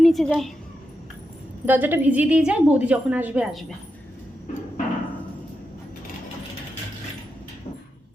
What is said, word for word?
নিচে যাই, দরজাটা ভিজিয়ে দিয়ে যাই, বৌদি যখন আসবে আসবে।